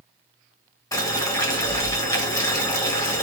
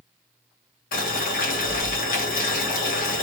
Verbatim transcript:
(no speech)